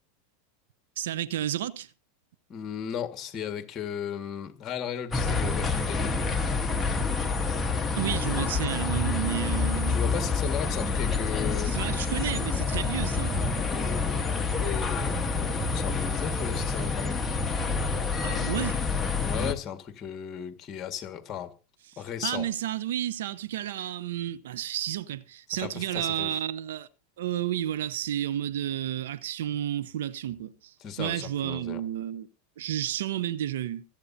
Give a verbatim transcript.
C'est avec euh, The Rock? Non, c'est avec euh, Ryan Reynolds et Washington. Oui, je vois que c'est. Alors, mais, Tu vois pas cette scène-là, c'est un truc avec... euh, euh, c'est- enfin, je connais, mais c'est très vieux ça. C'est un truc très connu, cette scène. Ah ouais? Ouais, ouais, c'est un truc euh, qui est assez... ré- Enfin, Ah, mais c'est récent. un, oui, c'est un truc à la. hum, Ah, ça fait six ans quand même. Ça C'est fait un un peu... truc à Enfin, ça fait... la. Euh, oui, voilà, c'est en mode euh, action, full action, quoi. C'est ça, Ouais, c'est je un peu... vois. euh, J'ai sûrement même déjà vu.